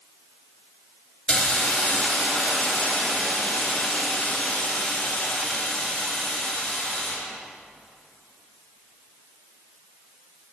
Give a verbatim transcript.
(no speech)